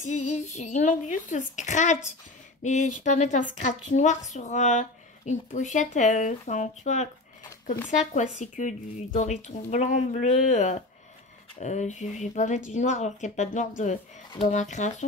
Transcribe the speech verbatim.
si, il manque juste le scratch. Mais je peux pas mettre un scratch noir sur euh, une pochette. Enfin, euh, tu vois, comme ça, quoi. C'est que du, dans les tons blanc, bleu. Euh, euh, je, je vais pas mettre du noir alors qu'il n'y a pas de noir de, dans ma création.